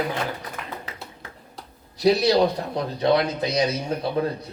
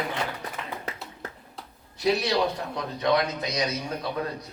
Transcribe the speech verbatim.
છેલ્લી અવસ્થામાં જવાની તૈયારી એમને ખબર જ છે.